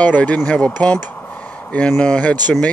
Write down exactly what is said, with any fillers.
I didn't have a pump and uh, had some maintenance.